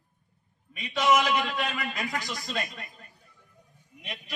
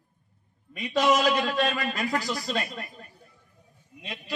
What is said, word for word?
మిగతా వాళ్ళకి retirement benefits వస్తున్నాయి.